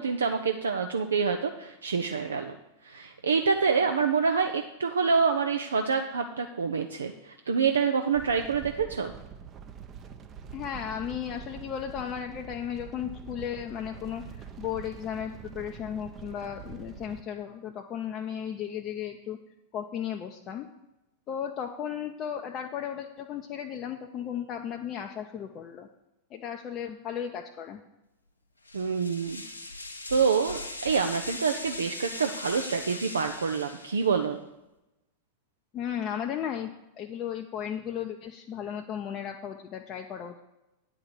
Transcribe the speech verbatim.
তিন চামকের চুমুকেই হয়তো শেষ হয়ে গেল। এইটাতে আমার মনে হয় একটু হলেও আমার এই সজাগ ভাবটা কমেছে। তুমি এটা কখনো ট্রাই করে দেখেছো? হ্যাঁ, আমি আসলে কি বলতো, আমার একটা টাইমে যখন স্কুলে মানে কোনো বোর্ড এক্সামের প্রিপারেশন হোক কিংবা সেমিস্টার হোক, তো তখন আমি ওই জেগে জেগে একটু কফি নিয়ে বসতাম। তো তখন তো তারপরে ওটা যখন ছেড়ে দিলাম তখন ঘুমটা আপনা আপনি আসা শুরু করলো। এটা আসলে ভালোই কাজ করে। হুম। তো এই আমরা কিন্তু আজকে বেশ কয়েকটা ভালো স্ট্র্যাটেজি পার করলাম, কি বলো? হুম, আমাদের না এই এগুলো এই পয়েন্ট গুলো বেশ ভালো মতো মনে রাখা উচিত আর ট্রাই করা উচিত।